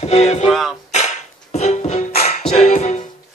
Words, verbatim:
Yeah, Brown.